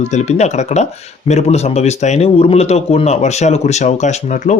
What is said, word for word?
తెలిపింది. అక్కడక్కడ మెరుపులు సంభవిస్తాయని, ఉరుములతో కూడిన వర్షాలు కురిసే అవకాశం ఉన్నట్లు